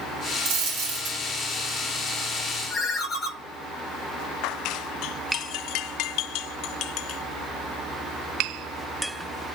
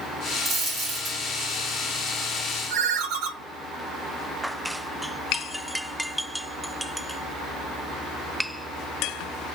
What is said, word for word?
(no speech)